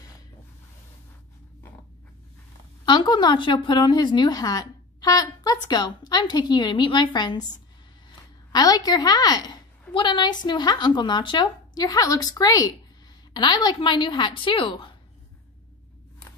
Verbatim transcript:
Uncle Nacho put on his new hat. Hat, let's go. I'm taking you to meet my friends. I like your hat. What a nice new hat, Uncle Nacho. Your hat looks great. And I like my new hat too.